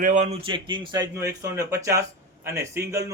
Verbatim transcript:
રહેવાનું છે king size નું એકસો ને પચાસ અને સિંગલ નું